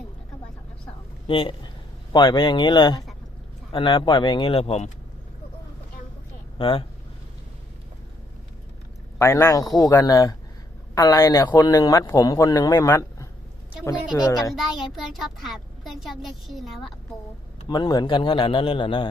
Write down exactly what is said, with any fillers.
แล้วก็วสองทับสองนี่ปล่อยไปอย่างนี้เลยอันนะปล่อยไปอย่างนี้เลยผมฮะไปนั่งคู่กันนะอะไรเนี่ยคนหนึ่งมัดผมคนหนึ่งไม่มัดมันคืออะไรจำได้ไงเพื่อนชอบถามเพื่อนชอบเรียกชื่อนะว่าโปมันเหมือนกันขนาดนั้นเลยเหรอหน้า